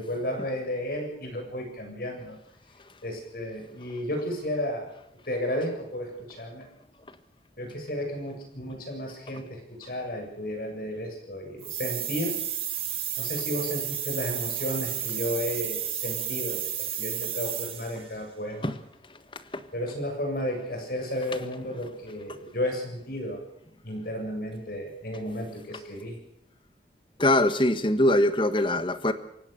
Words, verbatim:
Recuérdame de él y lo voy cambiando. Este, y yo quisiera, te agradezco por escucharme, yo quisiera que much, mucha más gente escuchara y pudiera leer esto y sentir, no sé si vos sentiste las emociones que yo he sentido, que yo he intentado plasmar en cada poema, pero es una forma de hacer saber al mundo lo que yo he sentido internamente en el momento en que escribí. Claro, sí, sin duda, yo creo que la, la fuerza